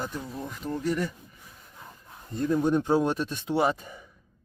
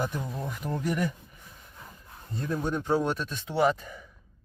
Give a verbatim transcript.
В автомобілі. Їдемо, будемо пробувати тестувати.